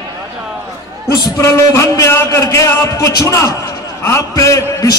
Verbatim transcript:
उस प्रलोभन में आकर के आपको चुना, आप पे